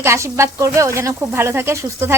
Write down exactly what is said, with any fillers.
আশীর্বাদ করবে ও যেন খুব ভালো থাকে, সুস্থ থাকে।